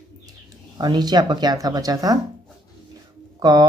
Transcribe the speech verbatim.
और नीचे आपका क्या था बचा था, कॉ